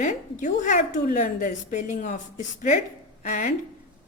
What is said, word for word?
You have to learn the spelling of spread and